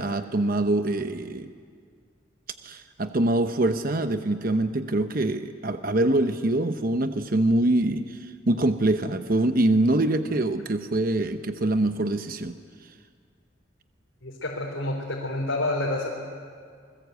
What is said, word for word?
ha tomado, eh, ha tomado fuerza, definitivamente creo que a- haberlo elegido fue una cuestión muy, muy compleja. Fue un- y no diría que, que fue, que fue la mejor decisión. Y es que aparte, como que te comentaba, la edad